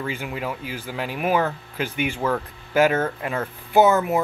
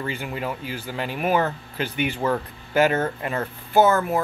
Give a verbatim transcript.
The reason we don't use them anymore, because these work better and are far more